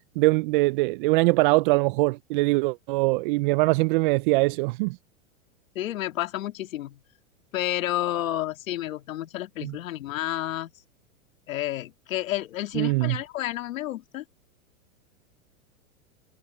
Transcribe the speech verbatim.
de un, de, de- de un año para otro a lo mejor. Y le digo, y mi hermano siempre me decía eso. Sí, me pasa muchísimo. Pero sí, me gustan mucho las películas animadas. Eh, que el, el cine español Mm, es bueno, a mí me gusta.